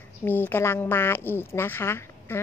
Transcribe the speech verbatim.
มีกำลังมาอีกนะคะ